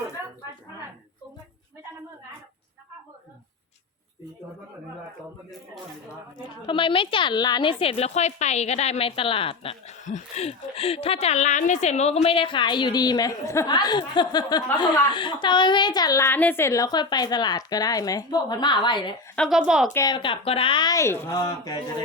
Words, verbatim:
ทำไมไม่จัดร้านให้เสร็จแล้วค่อยไปก็ได้ไหมตลาดอ่ะถ้าจัดร้านไม่เสร็จมันก็ไม่ได้ขายอยู่ดีไหมทำไมไม่จัดร้านให้เสร็จแล้วค่อยไปตลาดก็ได้ไหมพวกพันมาไว้เลยเอาก็บอกแกกลับก็ได้แกจะได้